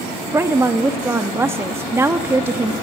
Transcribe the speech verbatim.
bright among withdrawn blessings, now appeared to him